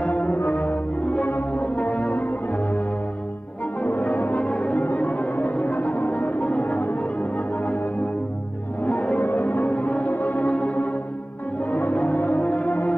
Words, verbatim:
(no speech)